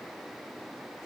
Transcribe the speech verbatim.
(no speech)